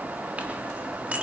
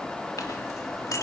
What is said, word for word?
(no speech)